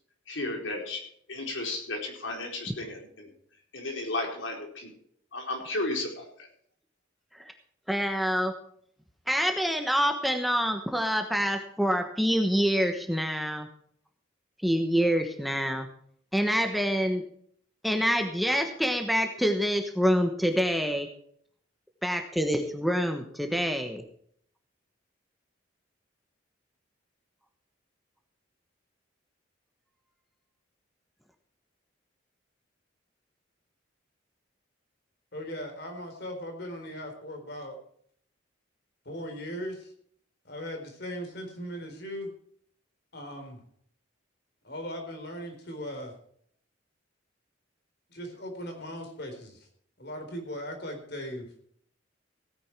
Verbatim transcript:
here that interest that you find interesting in, in, in any like-minded people? I'm, I'm curious about that. Well, I've been off and on Clubhouse for a few years now. Few years now. And I've been, and I just came back to this room today. Back to this room today. Oh yeah, I myself, I've been on the app for about four years. I've had the same sentiment as you. Um, although I've been learning to uh, just open up my own spaces. A lot of people act like they've